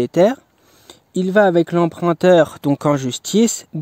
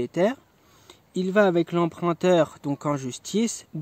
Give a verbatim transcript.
Il va avec l'emprunteur, donc en justice,